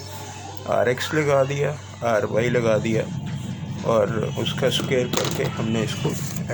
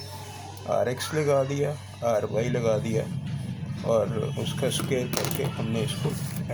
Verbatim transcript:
are x लगा दिया, R Y लगा दिया और उसका स्क्वायर करके हमने इसको